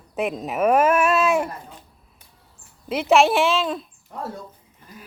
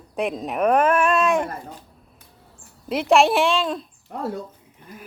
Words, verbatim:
เต้นเอ้ยดีใจแฮง